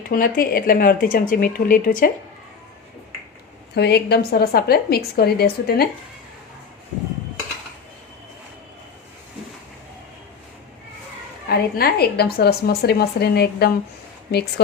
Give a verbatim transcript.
મીઠું નથી એટલે મેં અડધી ચમચી મીઠું લીધું છે। હવે એકદમ સરસ આપણે મિક્સ કરી દઈશું તેને। આ રીતના એકદમ સરસ મસરી મસરીને એકદમ મિક્સ